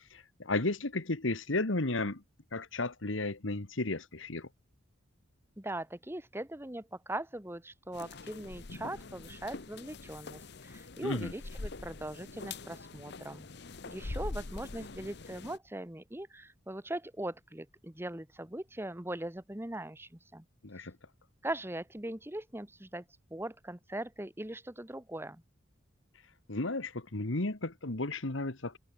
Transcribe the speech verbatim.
А есть ли какие-то исследования, как чат влияет на интерес к эфиру? Да, такие исследования показывают, что активный чат повышает вовлеченность и Мгм. увеличивает продолжительность просмотра. Еще возможность делиться эмоциями и получать отклик делает события более запоминающимся. Даже так. Скажи, а тебе интереснее обсуждать спорт, концерты или что-то другое? Знаешь, вот мне как-то больше нравится